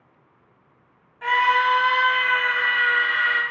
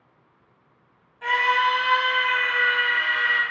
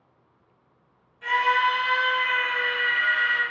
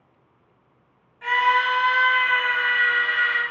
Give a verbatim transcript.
(no speech)